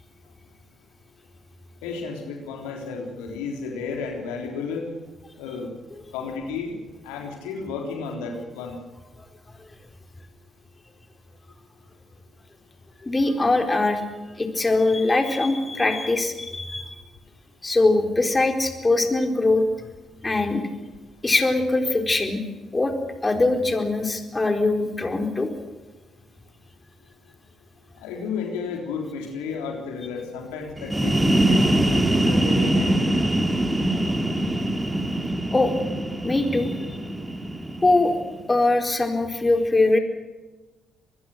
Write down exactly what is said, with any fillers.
Patience with one myself is a rare and valuable uh, commodity. I'm still working on that one. We all are. It's a lifelong practice. So, besides personal growth and historical fiction, what other genres are you drawn to? I do enjoy a good mystery or thriller. Sometimes that keeps me guessing without getting too invested. Oh, me too. Who are some of your favorite